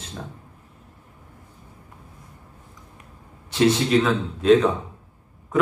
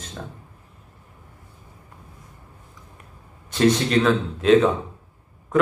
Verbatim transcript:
신앙. 진식이는 내가